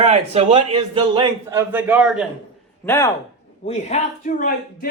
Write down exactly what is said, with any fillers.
All right, so what is the length of the garden? Now, we have to write down